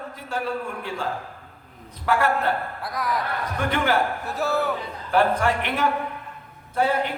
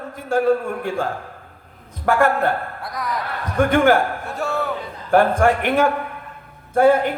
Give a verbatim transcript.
Cinta leluhur kita. Sepakat enggak? Sepakat. Setuju enggak? Setuju. Dan saya ingat, saya ingat